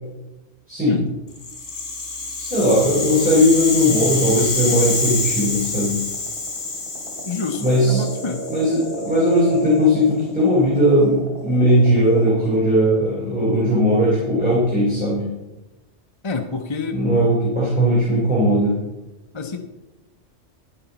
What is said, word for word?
Sim. Sei lá, eu gostaria de ver um bom, talvez pra morar em Curitiba, sabe? Justo, mas, mas, mas ao mesmo tempo eu sinto que ter uma vida mediana aqui onde, é- onde eu moro é, tipo, é ok, sabe? É, porque, Não é algo que particularmente me incomoda. assim,